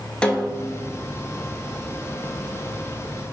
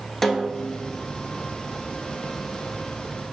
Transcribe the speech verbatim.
(no speech)